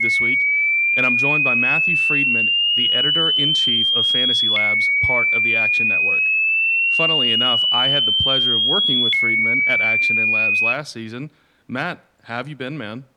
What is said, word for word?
this week, and I'm joined by Matthew Friedman, the editor-in-chief of Fantasy Labs, part of the Action Network. Funnily enough, I had the pleasure of working with Friedman at Action and Labs last season. Matt, how have you been, man?